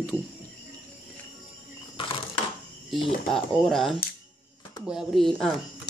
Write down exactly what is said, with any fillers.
Y ahora voy a abrir, ah,